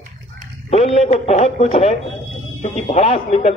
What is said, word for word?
बोलने को बहुत कुछ है क्योंकि भड़ास निकल